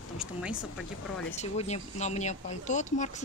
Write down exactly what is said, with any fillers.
потому что мои сапоги порвались. Сегодня на мне пальто от Маркс